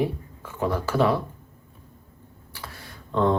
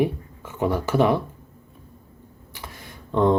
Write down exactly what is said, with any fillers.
같거나 크다. 어,